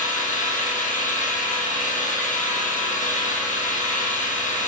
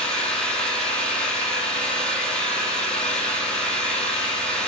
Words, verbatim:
(no speech)